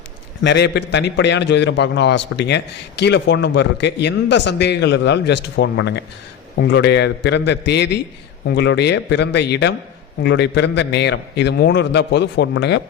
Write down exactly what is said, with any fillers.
நிறைய பேர் தனிப்படையான ஜோதிடம் பார்க்கணும் ஆசைப்பட்டீங்க. கீழே ஃபோன் நம்பர் இருக்குது. எந்த சந்தேகங்கள் இருந்தாலும் ஜஸ்ட் ஃபோன் பண்ணுங்கள். உங்களுடைய பிறந்த தேதி, உங்களுடைய பிறந்த இடம், உங்களுடைய பிறந்த நேரம், இது மூணு இருந்தால் போதும், ஃபோன் பண்ணுங்கள்.